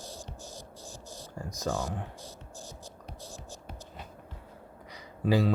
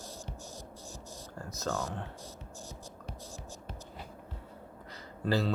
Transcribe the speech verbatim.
สองหนึ่ง